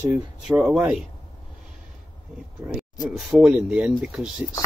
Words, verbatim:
to throw it away. Yeah, great. I put the foil in the end because it's